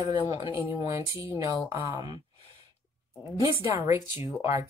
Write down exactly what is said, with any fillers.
Never been wanting anyone to, you know, um, misdirect you or